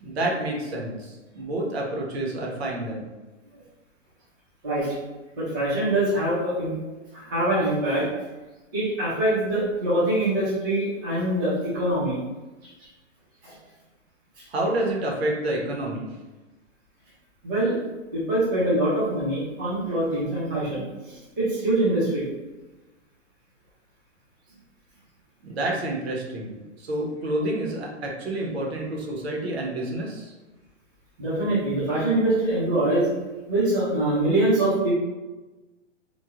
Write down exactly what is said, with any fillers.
That makes sense. Both approaches are fine then. Right. But fashion does have a, im- have an impact. It affects the clothing industry and the economy. How does it affect the economy? Well, people spend a lot of money on clothing and fashion. It's huge industry. That's interesting. So, clothing is a- actually important to society and business? Definitely, the fashion industry employs mils- uh, millions of people.